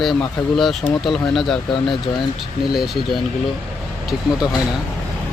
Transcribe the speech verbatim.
মাথাগুলো সমতল হয় না, যার কারণে জয়েন্ট নিলে সেই জয়েন্টগুলো ঠিকমতো হয় না।